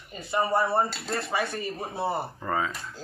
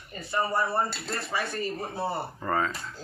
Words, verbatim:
If someone wants to be spicy, you put more. Right.